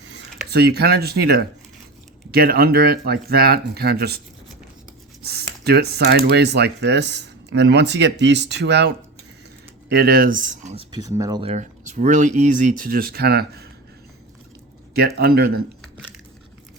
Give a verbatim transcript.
So you kind of just need to get under it like that and kind of just do it sideways like this. And then once you get these two out, it is, oh, this piece of metal there, it's really easy to just kind of get under the